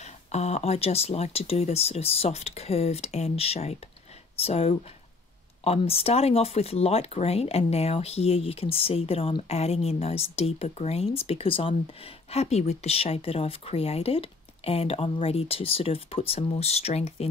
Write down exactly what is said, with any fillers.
uh, I just like to do this sort of soft curved end shape. So I'm starting off with light green, and now here you can see that I'm adding in those deeper greens because I'm happy with the shape that I've created, and I'm ready to sort of put some more strength in